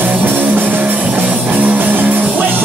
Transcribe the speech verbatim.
(no speech)